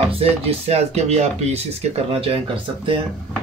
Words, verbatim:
आपसे, जिससे आज के भी आप पीस इसके करना चाहें कर सकते हैं।